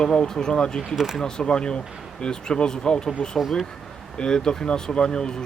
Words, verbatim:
Została utworzona dzięki dofinansowaniu z przewozów autobusowych, dofinansowaniu z